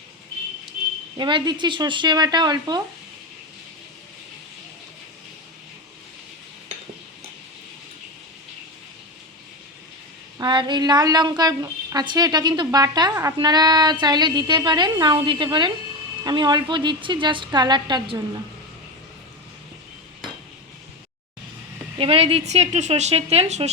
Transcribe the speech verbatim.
এবার দিচ্ছি সর্ষে বাটা অল্প, আর এই লাল লঙ্কা আছে এটা কিন্তু বাটা, আপনারা চাইলে দিতে পারেন নাও দিতে পারেন, আমি অল্প দিচ্ছি জাস্ট কালারটার জন্য। এবারে দিচ্ছি একটু সর্ষের তেল।